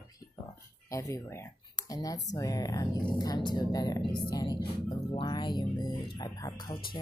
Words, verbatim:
people everywhere. And that's where um, you can come to a better understanding of why you're moved by pop culture.